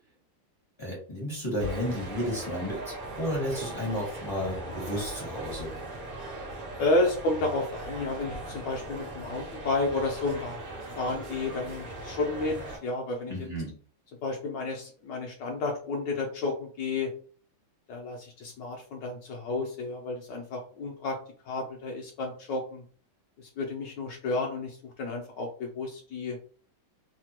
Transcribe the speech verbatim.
Äh, nimmst du dein Handy jedes Mal mit oder lässt du's einfach mal bewusst zu Hause? Äh, es kommt darauf an, ja, wenn ich zum Beispiel mit 'm Mountainbike oder so 'n paar fahren gehe, dann nehme ich das schon mit. Ja, aber wenn ich jetzt Mhm. zum Beispiel meine S meine Standardrunde da joggen gehe, da lasse ich das Smartphone dann zu Hause, ja, weil das einfach unpraktikabel da ist beim Joggen. Das würde mich nur stören und ich suche dann einfach auch bewusst die